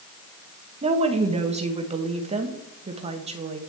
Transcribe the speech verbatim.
"No one who knows you would believe them," replied Joy.